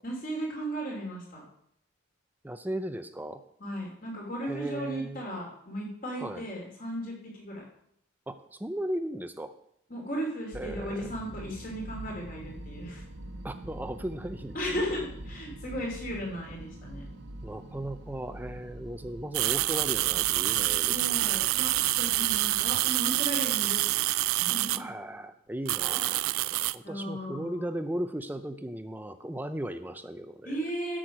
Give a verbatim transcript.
野生でカンガルー見ました。野生でですか？はい。なんかゴルへフ場に行ったえ、ら、もういっぱいいはい。て、さんじゅっぴきぐらい。あ、そんなにいるんですか？もうゴルフしへてるおじさんえ。と一緒にカンガルーがいるっていう。あ、危ないですね。すごいシュールな絵でしたね。なかなか、へえ、もうそれまさにオーストラリアじゃないと見れない絵ですね。そう。あ、そうですね。なんか、あ、今オーストラリアにいるって。へえ、いいなあ。私もフロリダでゴルフした時に、まあ、ワニはいましたけどね。ええー